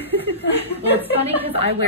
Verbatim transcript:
Well, it's funny because I wear